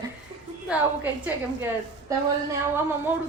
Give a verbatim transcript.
આવું કઈક છે, કેમ કે તવલ ને આવું આમાં મોડું